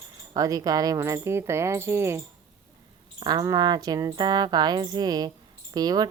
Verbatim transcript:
अधिकारे म्हणती तयाशी आम्हा चिंता कायसी केवट